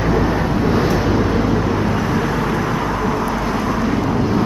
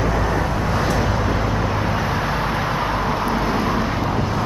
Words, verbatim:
(no speech)